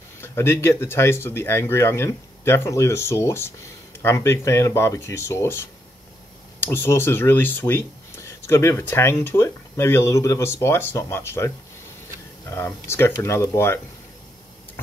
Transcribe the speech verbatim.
I did get the taste of the angry onion, definitely the sauce. I'm a big fan of barbecue sauce. The sauce is really sweet. It's got a bit of a tang to it, maybe a little bit of a spice, not much though. Um, let's go for another bite.